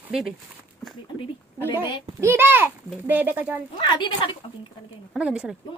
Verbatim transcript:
Bebe. Ano baby? Bebe. Bebe. Bebe ka dyan. Ah, bebe sabi ko. Ang tingin ka talaga yun. Ano ganyan, sorry? Yung